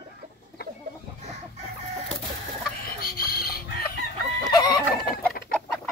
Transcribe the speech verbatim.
(no speech)